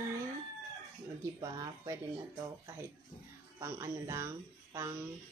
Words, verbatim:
O, diba? Pwede na to kahit pang ano lang, pang